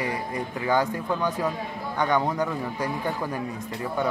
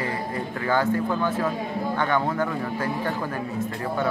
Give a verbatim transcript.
eh, entregada esta información, hagamos una reunión técnica con el Ministerio para